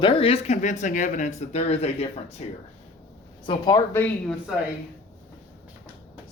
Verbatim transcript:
There is convincing evidence that there is a difference here. So part B, you would say,